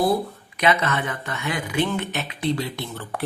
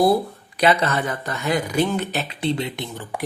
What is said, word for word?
क्या कहा जाता है? Ring activating group.